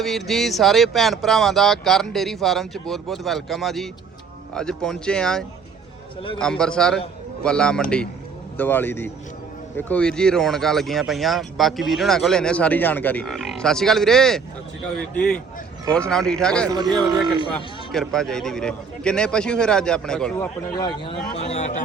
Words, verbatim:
ਵੀਰ ਜੀ ਸਾਰੇ ਭੈਣ ਭਰਾਵਾਂ ਦਾ ਕਰਨ ਡੇਰੀ ਫਾਰਮ ਚ ਬਹੁਤ ਬਹੁਤ ਵੈਲਕਮ ਆ ਜੀ। ਅੱਜ ਪਹੁੰਚੇ ਆ ਅੰਮ੍ਰਿਤਸਰ ਬੱਲਾ ਮੰਡੀ ਦੀਵਾਲੀ ਦੀ। ਦੇਖੋ ਵੀਰ ਜੀ ਰੌਣਕਾਂ ਲੱਗੀਆਂ ਪਈਆਂ। ਬਾਕੀ ਵੀਰ ਹੁਣਾਂ ਕੋਲ ਲੈਣੇ ਸਾਰੀ ਜਾਣਕਾਰੀ। ਸਤਿ ਸ਼੍ਰੀ ਅਕਾਲ ਵੀਰੇ। ਸਤਿ ਸ਼੍ਰੀ ਅਕਾਲ ਵੀਰ ਜੀ। ਹੋਰ ਸੁਣਾਓ ਠੀਕ ਠਾਕ? ਵਧੀਆ ਵਧੀਆ ਕਿਰਪਾ ਕਿਰਪਾ ਚਾਹੀਦੀ ਵੀਰੇ। ਕਿੰਨੇ ਪਸ਼ੂ ਫਿਰ ਅੱਜ ਆਪਣੇ ਕੋਲ? ਆਪਣੇ ਕੋਲ ਹੈਗੀਆਂ